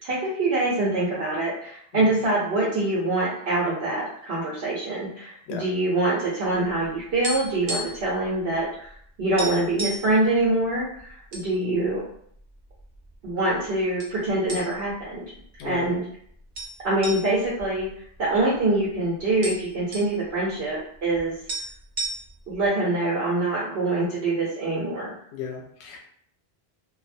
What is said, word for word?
Take a few days and think about it and decide what do you want out of that conversation. Yeah. Do you want to tell him how you feel? Do you want to tell him that you don't want to be his friend anymore? Do you want to pretend it never happened? Mm-hmm. And I mean, basically, the only thing you can do if you continue the friendship is let him know I'm not going to do this anymore. Yeah.